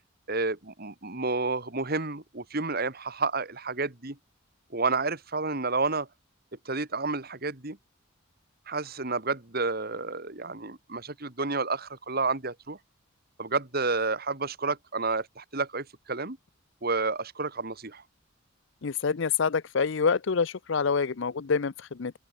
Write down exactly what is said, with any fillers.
آآ م م مهم وفي يوم من الأيام هاحقق الحاجات دي، وأنا عارف فعلًا إن لو أنا ابتديت أعمل الحاجات دي، حاسس إن بجد يعني مشاكل الدنيا والآخرة كلّها عندي هتروح، فبجد حابب أشكرك، أنا ارتحت لك أوي في الكلام، وأشكرك على النصيحة. يسعدني أساعدك في أي وقت، ولا شكر على واجب، موجود دايمًا في خدمتك.